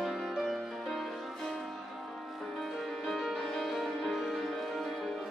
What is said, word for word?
(no speech)